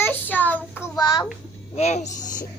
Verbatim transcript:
Şapka var.